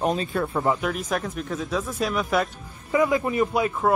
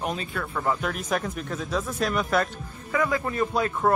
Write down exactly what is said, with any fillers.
Only cure it for about thirty seconds because it does the same effect, kind of like when you apply Chrome